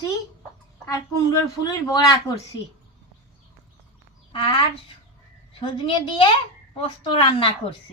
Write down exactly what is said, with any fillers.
আর কুমড়োর ফুলের বড়া করছি আর সজনে দিয়ে পোস্ত রান্না করছি।